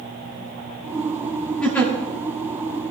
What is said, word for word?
(no speech)